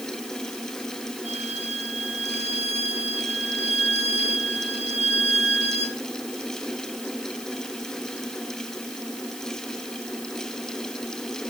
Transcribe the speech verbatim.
(no speech)